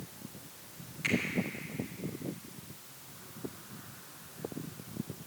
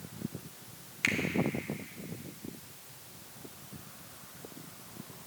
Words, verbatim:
(no speech)